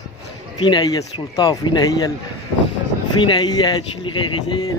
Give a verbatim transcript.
فينا هي السلطة وفينا هي ال... فينا هي هادشي اللي غيغيزي